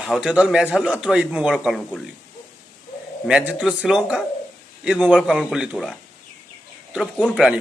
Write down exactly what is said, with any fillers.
ভারতীয় দল ম্যাচ হারলো আর তোরা ঈদ মুবারক পালন করলি। ম্যাচ জিতলো শ্রীলঙ্কা, ঈদ মুবারক পালন করলি তোরা। তোরা কোন প্রাণী?